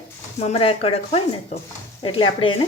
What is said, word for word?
મમરા કડક હોય ને તો એટલે આપણે એને